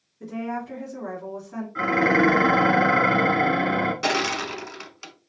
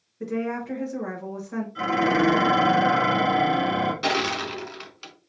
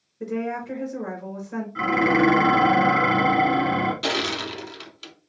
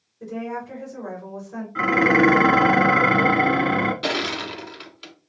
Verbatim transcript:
The day after his arrival was sent